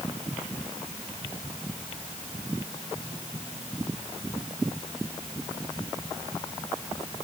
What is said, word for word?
(no speech)